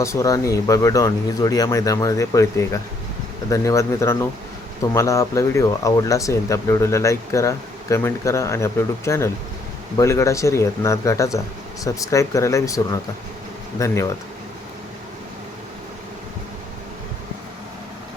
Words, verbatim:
बकासूर आणि बबेडॉन ही जोडी या मैदानामध्ये पळते का. धन्यवाद मित्रांनो. तुम्हाला आपला व्हिडिओ आवडला असेल तर आपल्या व्हिडिओला लाईक करा, कमेंट करा आणि आपलं यूट्यूब चॅनल बैलगाडा शर्यत नाथघाटाचा सबस्क्राईब करायला विसरू नका. धन्यवाद.